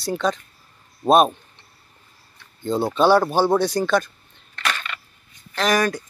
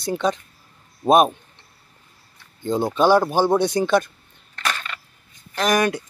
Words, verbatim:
racing car. Wow, yellow colored Volvo racing car. And